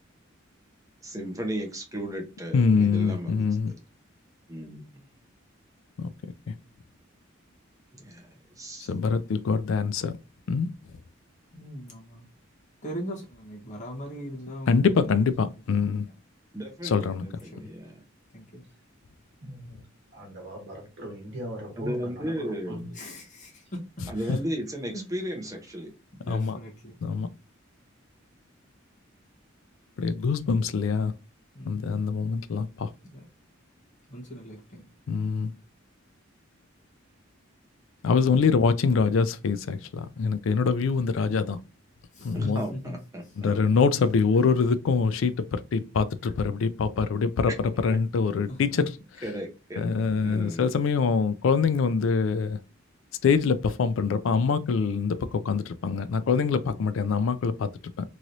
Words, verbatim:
Symphony excluded ഇതെല്ലാം വന്നിട്ടുണ്ട്. Okay, okay. Yes. So Bharat, you got the answer. Hmm? தெரிஞ்சா சொல்லுங்க. இப்போ வர மாதிரி இருந்தா கண்டிப்பா கண்டிப்பா ம் சொல்றேன் உனக்கு. Thank you. அந்த வரட்டும் இந்தியா வரட்டும் அது வந்து அது வந்து இட்ஸ் an experience actually. ஆமா ஆமா. அப்படியே கூஸ் பம்ப்ஸ் இல்லையா அந்த அந்த மொமெண்ட்லாம் பா once in a lifetime. Mm. I was only watching Raja's face actually. எனக்கு என்னோட வியூ வந்து ராஜா தான். நோட்ஸ் அப்படி ஒரு ஒரு இதுக்கும் ஷீட்டை பரட்டி பார்த்துட்டு இருப்பார், அப்படியே பார்ப்பார், அப்படியே பர பர பரன்ட்டு ஒரு டீச்சர். சில சமயம் குழந்தைங்க வந்து ஸ்டேஜில் பெர்ஃபார்ம் பண்ணுறப்ப அம்மாக்கள் இந்த பக்கம் உட்காந்துட்டு இருப்பாங்க. நான் குழந்தைங்கள பார்க்க மாட்டேன், அந்த அம்மாக்களை பார்த்துட்டு இருப்பேன்.